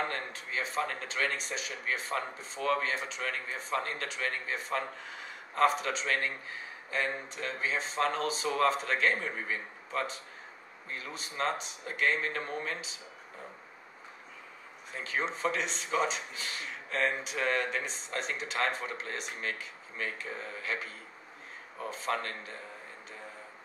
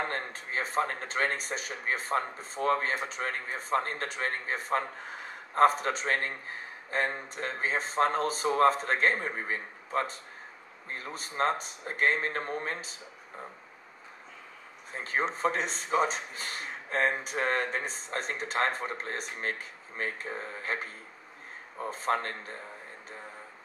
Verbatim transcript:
And we have fun in the training session, we have fun before we have a training, we have fun in the training, we have fun after the training, and uh, we have fun also after the game when we win. But we lose not a game in the moment. Um, thank you for this, God. And uh, then it's, I think, the time for the players. He make he make uh, happy or fun in the